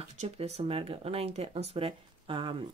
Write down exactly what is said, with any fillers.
accepte să meargă înainte înspre um,